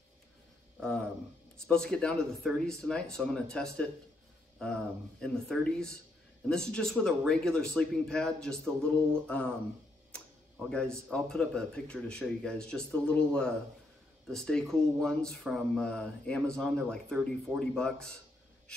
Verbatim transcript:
Um, it's supposed to get down to the thirties tonight, so I'm going to test it um, in the thirties. And this is just with a regular sleeping pad, just a little, um, oh guys, I'll put up a picture to show you guys, just the little, uh, the Stay Cool ones from uh, Amazon. They're like thirty, forty bucks.